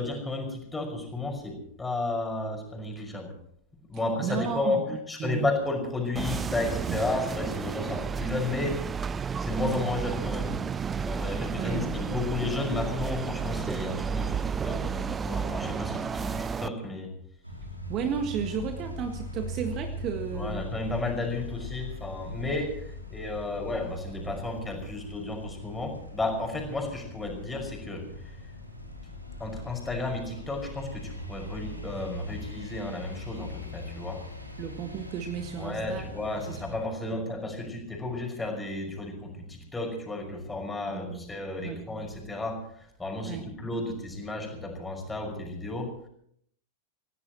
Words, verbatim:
On va dire quand même TikTok en ce moment, c'est pas, c'est pas négligeable. Bon, après, ça non. dépend. Je connais pas trop le produit, ça, et cetera. C'est vrai que c'est un peu plus jeune, mais c'est de moins en moins jeune quand même. Il y a quelques années, c'était beaucoup les jeunes. Maintenant, franchement, c'est. Je sais pas si c'est TikTok, mais. Ouais, non, je, je regarde un TikTok. C'est vrai que. Ouais, il y a quand même pas mal d'adultes aussi. Enfin, mais. Et euh, ouais, bah, c'est une des plateformes qui a le plus d'audience en ce moment. Bah, en fait, moi, ce que je pourrais te dire, c'est que. Entre Instagram et TikTok, je pense que tu pourrais ré, euh, réutiliser hein, la même chose à peu près, tu vois. Le contenu que je mets sur ouais, Instagram. Ouais, tu vois, ça sera pas forcément parce que tu n'es pas obligé de faire des, tu vois, du contenu TikTok, tu vois, avec le format, tu sais, euh, écran, ouais. et cetera. Normalement, si tu uploads tes images que tu as pour Insta ou tes vidéos,